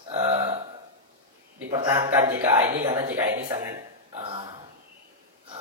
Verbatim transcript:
uh, dipertahankan J K A ini karena J K A ini sangat uh,